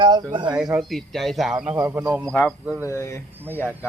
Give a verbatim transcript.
สงสัยเขาติดใจสาวนครพนมครับก็เลยไม่อยากกลับ